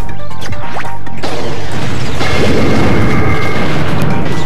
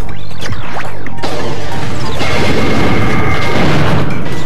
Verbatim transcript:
(no speech)